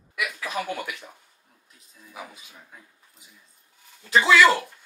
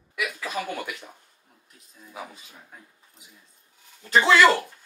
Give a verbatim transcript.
え、今日ハンコ持ってきた？持ってきてない。あ、持ってきてない。はい、申し訳ないです。持ってこいよ。